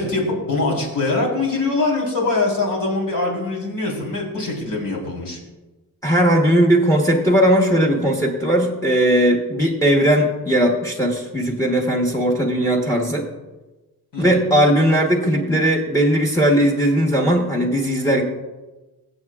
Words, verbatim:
yapıp bunu açıklayarak mı giriyorlar yoksa bayağı sen adamın bir albümünü dinliyorsun ve bu şekilde mi yapılmış? Her albümün bir konsepti var ama şöyle bir konsepti var. Ee, bir evren yaratmışlar. Yüzüklerin Efendisi, Orta Dünya tarzı. Hı. Ve albümlerde klipleri belli bir sırayla izlediğin zaman hani dizi izler